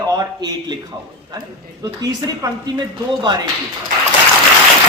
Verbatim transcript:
और एट लिखा हुआ है, तो तीसरी पंक्ति में दो बार एट लिखा है।